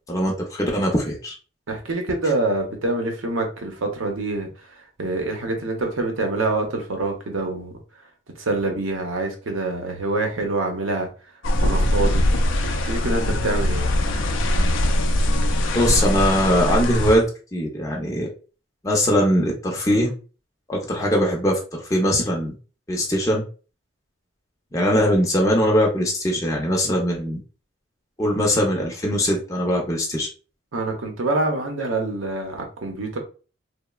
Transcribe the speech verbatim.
طالما انت بخير انا بخير. احكي لي كده، بتعمل ايه في يومك الفترة دي؟ آه، ايه الحاجات اللي انت بتحب تعملها وقت الفراغ كده وتتسلى بيها؟ عايز كده هواية حلوة اعملها وانا فاضي. احكي لي كده، انت بتعمل ايه؟ بص انا عندي هوايات كتير يعني. مثلا الترفيه، اكتر حاجه بحبها في الترفيه مثلا بلاي ستيشن. يعني انا من زمان وانا بلعب بلاي ستيشن، يعني مثلا من قول مثلا من ألفين وستة انا بلعب بلاي ستيشن. انا كنت بلعب عندي على ال- على الكمبيوتر.